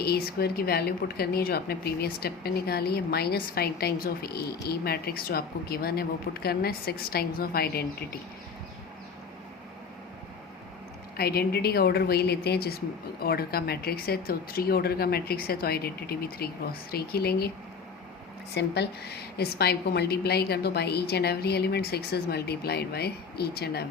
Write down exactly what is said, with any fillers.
ए square की value put करनी है जो आपने प्रीवियस स्टेप पे निकाली है, minus five times of A A matrix जो आपको गिवन है वो पुट करना है, six times of identity. Identity का ऑर्डर वही लेते हैं जिस ऑर्डर का मैट्रिक्स है, तो थ्री ऑर्डर का मैट्रिक्स है तो आइडेंटिटी भी थ्री क्रॉस थ्री की लेंगे। सिंपल, इस फाइव को मल्टीप्लाई कर दो by each and every element, six is multiplied by each and every